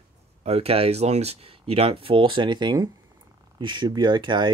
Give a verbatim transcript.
okay. As long as you don't force anything, you should be okay.